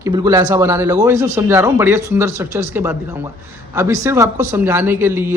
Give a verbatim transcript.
कि बिल्कुल ऐसा बनाने लगो। ये सब समझा रहा हूँ, बढ़िया सुंदर स्ट्रक्चर इसके बाद दिखाऊंगा। अभी सिर्फ आपको समझाने के लिए